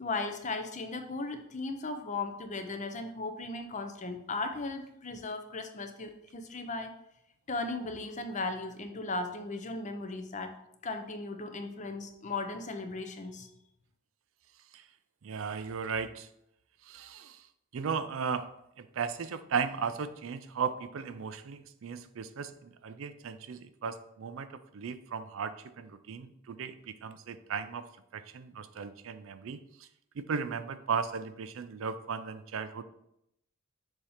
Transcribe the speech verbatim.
While styles change, the core themes of warmth, togetherness, and hope remain constant. Art helped preserve Christmas th- history by turning beliefs and values into lasting visual memories that continue to influence modern celebrations. Yeah, you're right. You know, uh, a passage of time also changed how people emotionally experience Christmas. In earlier centuries, it was a moment of relief from hardship and routine. Today, it becomes a time of reflection, nostalgia, and memory. People remember past celebrations, loved ones, and childhood